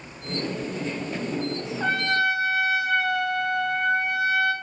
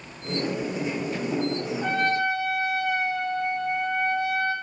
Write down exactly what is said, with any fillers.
(no speech)